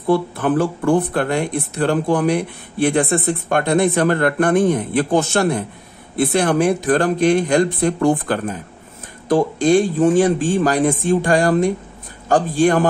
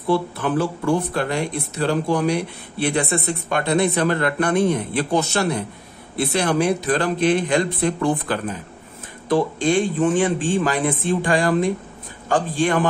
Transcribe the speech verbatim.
को हम लोग प्रूफ कर रहे हैं। इस थ्योरम को हमें, ये जैसे सिक्स पार्ट है ना, इसे हमें रटना नहीं है, ये क्वेश्चन है, इसे हमें थ्योरम के हेल्प से प्रूफ करना है। तो ए यूनियन बी माइनस सी उठाया हमने। अब ये हमारा